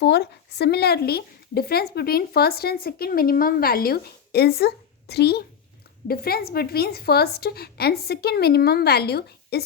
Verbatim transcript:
four. Similarly, difference between first and second minimum value is three. Difference between first and second minimum value is